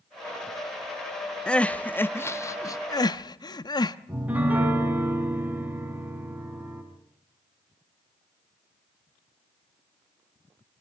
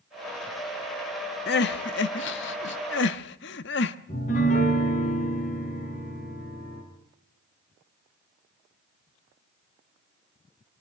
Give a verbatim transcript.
(no speech)